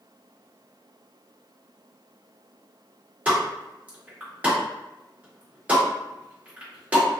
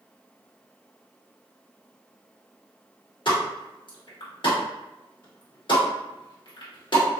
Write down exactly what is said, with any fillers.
(no speech)